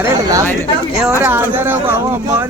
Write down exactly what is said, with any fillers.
ഒരു ആചാരവും